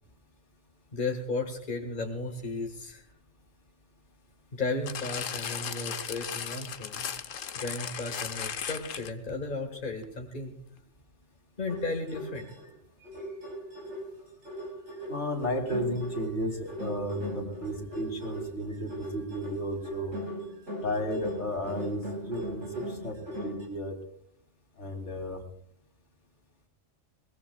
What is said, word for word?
There's what scared me the most is driving past and when you're facing one thing, driving past and you're structured and the other outside is something no, entirely different. Uh, night rising changes uh, the precipitations, limited visibility also, tired uh, eyes, your insights have to be weird, and uh,